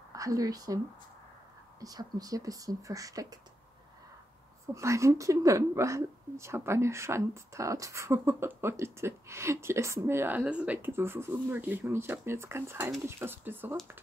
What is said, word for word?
Hallöchen, ich habe mich hier ein bisschen versteckt vor meinen Kindern, weil ich habe eine Schandtat vor heute. Die essen mir ja alles weg, das ist unmöglich. Und ich habe mir jetzt ganz heimlich was besorgt.